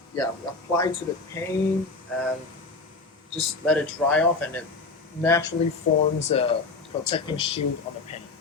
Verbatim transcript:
yeah, apply to the paint and just let it dry off, and it naturally forms a protecting shield on the paint.